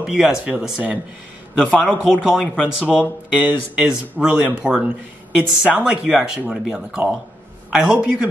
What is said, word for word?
hope you guys feel the same. The final cold calling principle is, is really important. It sounds like you actually want to be on the call. I hope you can